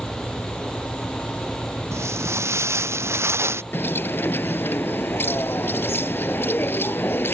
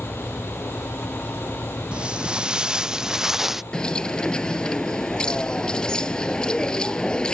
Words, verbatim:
(no speech)